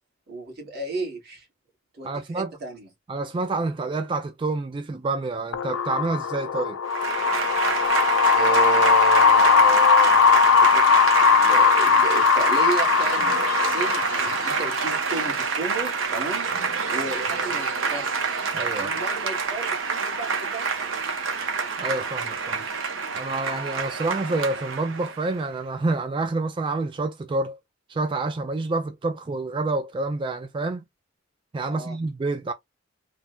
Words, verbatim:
وتبقى ايه، انا توديك في حتة سمعت تانية. انا سمعت عن التقلية بتاعت التوم دي في البامية، انت بتعملها ازاي طيب؟ آه، ال- ال- التقلية بتاعت التوم، انت بتجيب التوم وتفرمه تمام، ولحد ما يصفر. ايوه، بعد ما يصفر بتنزل بقى في الطبخ. ايوه، فاهمك فاهم. انا يعني انا الصراحة في في المطبخ فاهم يعني، انا انا اخر مثلا اعمل شوية فطار، شوية عشاء، ماليش بقى في الطبخ والغدا والكلام ده يعني فاهم. يعني مثلا اه. البيض ده،